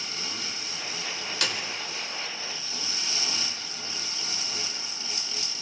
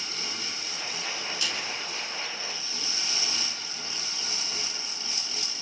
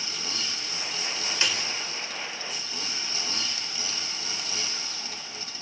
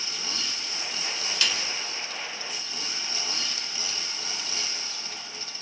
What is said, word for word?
(no speech)